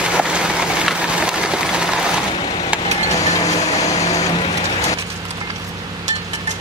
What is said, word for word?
(no speech)